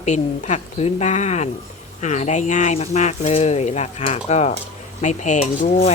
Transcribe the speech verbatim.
เป็นผักพื้นบ้านหาได้ง่ายมากๆเลยราคาก็ไม่แพงด้วย